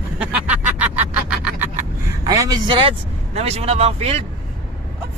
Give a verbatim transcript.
Ayan, Missus Reds, na-miss mo na ba ang field?